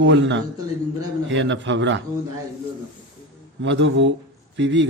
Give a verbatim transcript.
ꯀꯣꯜꯅ ꯍꯦꯟꯅ ꯐꯕ꯭ꯔꯥ ꯃꯗꯨꯕꯨ ꯄꯤꯕꯤꯒ